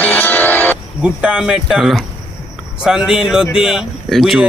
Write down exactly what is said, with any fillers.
గుట్ట మెట్ట సంధి లొద్ది